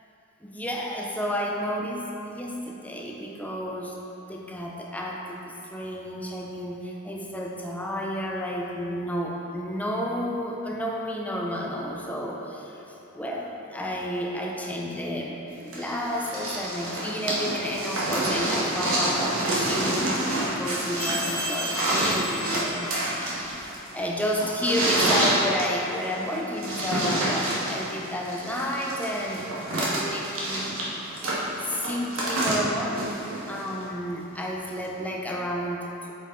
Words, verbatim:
Yeah, so I noticed yesterday because the cat acted strange. I mean, I felt tired, like no, no, no me normal, no. So, well, I I changed the glasses and I cleaned everything, and of course I took a bath after eating. Of course, it was not uh, just here beside where I where I'm working. So uh, I did that at night and everything simply normal. Um, I slept like around